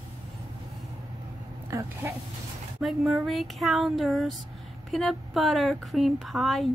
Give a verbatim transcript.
Okay. Like Marie Callender's peanut butter cream pie.